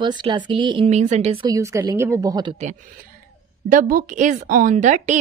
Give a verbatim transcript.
First class के लिए इन main sentence को यूज कर लेंगे वो बहुत होते हैं। The book is on the table.